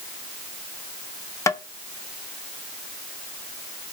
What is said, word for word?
(no speech)